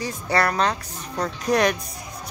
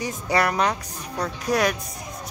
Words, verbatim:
These Air Max for kids.